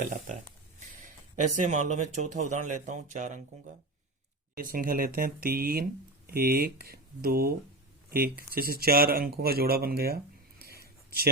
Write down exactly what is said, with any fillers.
कहलाता है। ऐसे मामलों में चौथा उदाहरण लेता हूं चार अंकों का। ये संख्या लेते हैं तीन एक दो एक, जैसे चार अंकों का जोड़ा बन गया।